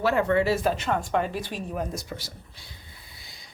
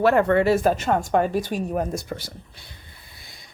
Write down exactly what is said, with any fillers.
whatever it is that transpired between you and this person.